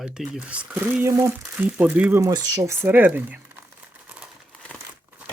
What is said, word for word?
Давайте їх вскриємо і подивимось, що всередині.